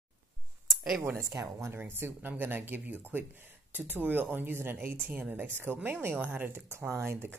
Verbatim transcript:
Hey everyone, it's Cat with Wandering Soup, and I'm going to give you a quick tutorial on using an A T M in Mexico, mainly on how to decline the